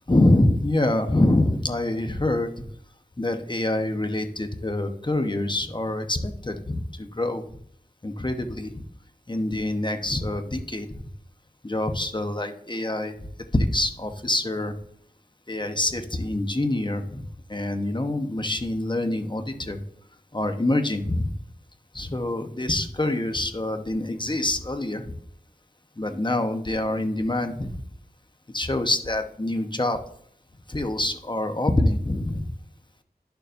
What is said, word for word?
Yeah, I heard that A I related uh, careers are expected to grow incredibly in the next uh, decade. Jobs uh, like A I ethics officer, A I safety engineer, and you know machine learning auditor are emerging. So these careers uh, didn't exist earlier, but now they are in demand. It shows that new job fields are opening.